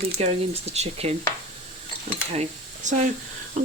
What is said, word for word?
be going into the chicken. Okay, so I'm